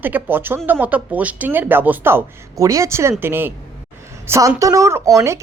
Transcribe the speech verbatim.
থেকে পছন্দ মতো পোস্টিংয়ের ব্যবস্থাও করিয়েছিলেন তিনি। শান্তনুর অনেক